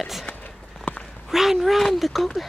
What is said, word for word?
Run, run, the goat.